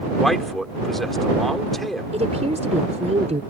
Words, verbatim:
Whitefoot possessed a long tail. It appears to be a plain dude